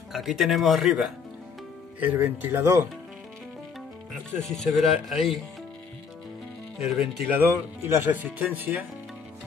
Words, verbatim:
Aquí tenemos arriba el ventilador, no sé si se verá ahí, el ventilador y la resistencia